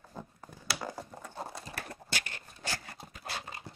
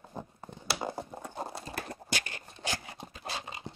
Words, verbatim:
(no speech)